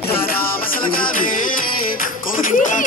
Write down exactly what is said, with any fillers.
రామసలగానే కోరింకా